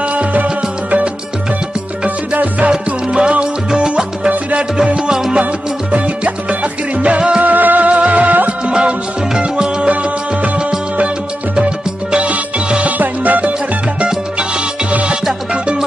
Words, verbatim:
Sudah satu mau dua, sudah dua mau tiga, akhirnya mau semua. Banyak harta